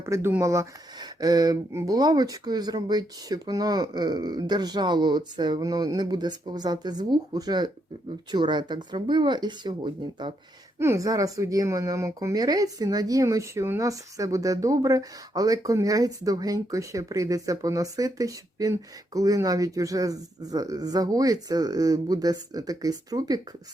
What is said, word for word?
Придумала булавочкою зробити, щоб воно держало це, воно не буде сповзати з вух. Уже вчора я так зробила і сьогодні так. Ну, зараз одіємо нам комірець і надіємося, що у нас все буде добре, але комірець довгенько ще прийдеться поносити, щоб він, коли навіть вже загоїться, буде такий струбік